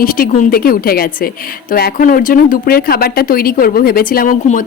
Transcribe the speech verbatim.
মিষ্টি ঘুম থেকে উঠে গেছে, তো এখন ওর জন্য দুপুরের খাবারটা তৈরি করব। ভেবেছিলাম ও ঘুমোতে